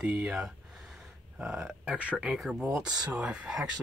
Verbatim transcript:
the uh, uh, extra anchor bolts. So I've actually